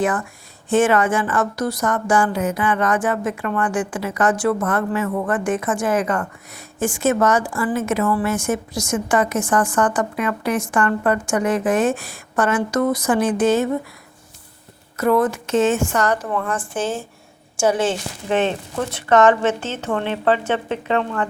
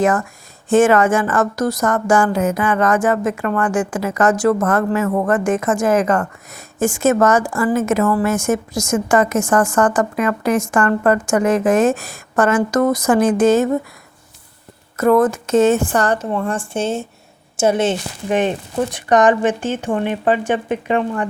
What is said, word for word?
किया, हे राजन अब तू सावधान रहना। राजा विक्रमादित्य ने कहा, जो भाग में होगा देखा जाएगा। इसके बाद अन्य ग्रहों में से प्रसिद्धता के साथ साथ अपने अपने स्थान पर चले गए, परंतु शनिदेव क्रोध के साथ वहां से चले गए। कुछ काल व्यतीत होने पर जब विक्रमादित्य